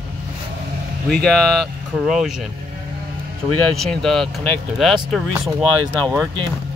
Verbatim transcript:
we got corrosion. So we gotta change the connector. That's the reason why it's not working.